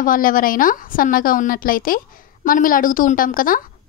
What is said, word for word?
వాళ్ళు ఎవరైనా సన్నగా ఉన్నట్లయితే మనం ఇలా అడుగుతూ ఉంటాం కదా,